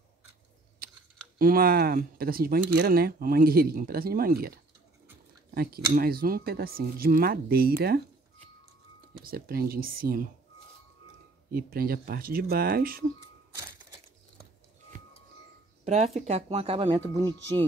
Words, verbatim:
uma um pedacinho de mangueira, né? Uma mangueirinha, um pedacinho de mangueira. Aqui, mais um pedacinho de madeira. Você prende em cima e prende a parte de baixo. Pra ficar com um acabamento bonitinho.